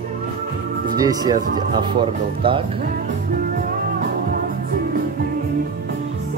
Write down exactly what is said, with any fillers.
Здесь я оформил так.